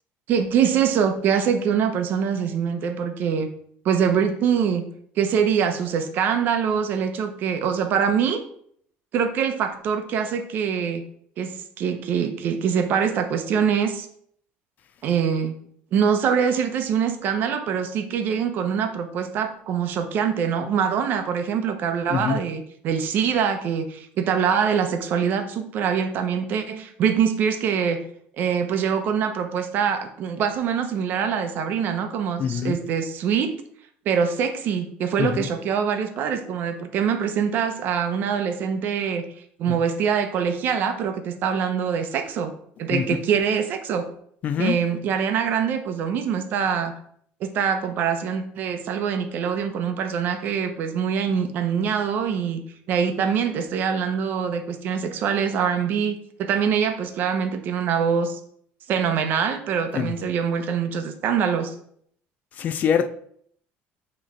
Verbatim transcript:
¿Qué qué es eso que hace que una persona se cimente? Porque, pues, de Britney, ¿qué sería? ¿Sus escándalos? El hecho que o sea, para mí, creo que el factor que hace que que s que que que que se pare esta cuestión es, eh, no sabría decirte si un escándalo, pero sí que lleguen con una propuesta como choqueante, ¿no? Madonna, por ejemplo, que hablaba Ujú. de del SIDA, que que te hablaba de la sexualidad superabiertamente. Britney Spears, que, eh, pues, llegó con una propuesta, mm, más o menos similar a la de Sabrina, ¿no? Como s Ujú. este, sweet, pero sexy, que fue lo que Ujú. choqueó a varios padres, como de: "¿Por qué me presentas a una adolescente como Mm. vestida de colegiala, pero que te está hablando de sexo, de que Ujú. quiere sexo?". Ujú. Em, y Ariana Grande, pues, lo mismo, esta esta comparación de salgo de Nickelodeon con un personaje, pues, muy añi aniñado, y de ahí también te estoy hablando de cuestiones sexuales, R&B, que también ella, pues, claramente tiene una voz fenomenal, pero también Ujú. se vio envuelta en muchos escándalos. Sí, es cier